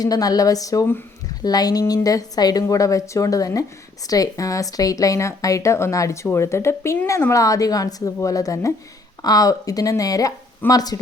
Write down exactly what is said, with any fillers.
ഇതിൻ്റെ നല്ല വശവും ലൈനിങ്ങിൻ്റെ സൈഡും കൂടെ വെച്ചുകൊണ്ട് തന്നെ സ്ട്രേ സ്ട്രെയിറ്റ് ലൈൻ ആയിട്ട് ഒന്ന് അടിച്ചു കൊടുത്തിട്ട് പിന്നെ നമ്മൾ ആദ്യം കാണിച്ചതുപോലെ തന്നെ ആ ഇതിനെ നേരെ മറിച്ചിട്ട്